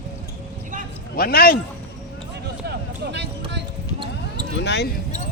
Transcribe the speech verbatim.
one nine. two nine.